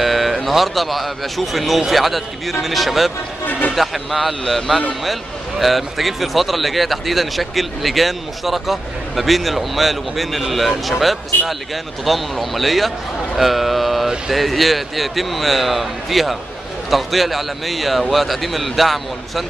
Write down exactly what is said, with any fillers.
آه النهارده بشوف انه في عدد كبير من الشباب ملتحم مع مع العمال. آه محتاجين في الفتره اللي جايه تحديدا نشكل لجان مشتركه ما بين العمال وما بين الشباب اسمها لجان التضامن العماليه، آه يتم فيها التغطيه الاعلاميه وتقديم الدعم والمسانده